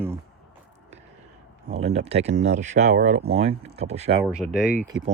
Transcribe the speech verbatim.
I'll end up taking another shower. I don't mind. A couple showers a day. Keep on